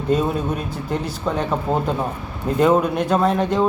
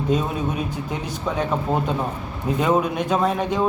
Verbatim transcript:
దేవుని గురించి తెలుసుకోలేకపోతున్నావు. నీ దేవుడు నిజమైన దేవుడు.